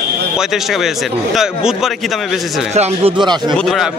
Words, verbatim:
পঁয়ত্রিশ টাকা বেচেছেন। তা বুধবারে কি দামে বেচেছিলেন? বুধবার